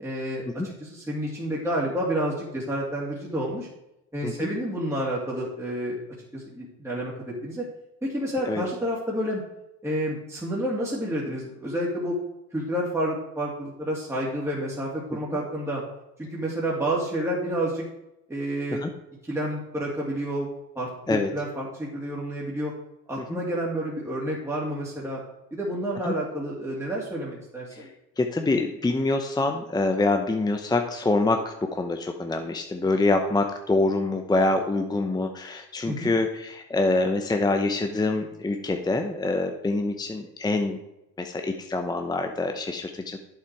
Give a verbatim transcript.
Hı Eee, hı. açıkçası senin için de galiba birazcık cesaretlendirici de olmuş. Eee, Hı hı. sevindim bununla alakalı, eee, açıkçası i ilerleme kat ettiğinize. Peki, mesela Evet. karşı tarafta, böyle, eee, sınırları nasıl belirlediniz? Özellikle bu kültürel fark farklılıklara saygı ve mesafe Hı kurmak hı. hakkında. Çünkü mesela bazı şeyler birazcık, Hı eee, hı. ikilem bırakabiliyor, farklı kültürler Evet. farklı şekilde yorumlayabiliyor. Hı hı. Aklına gelen böyle bir örnek var mı mesela? Bir de bunlarla Hı hı. alakalı, ııı, neler söylemek istersin? Ya, tabii, bilmiyorsan, eee, veya bilmiyorsak sormak bu konuda çok önemli. İşte, böyle yapmak doğru mu veya uygun mu? Hı hı. Çünkü, eee, mesela yaşadığım ülkede, eee, benim için en mesela ilk zamanlarda şaşırtıcı